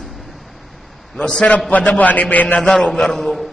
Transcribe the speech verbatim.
نو صرف په د باندې به نظر وګرځو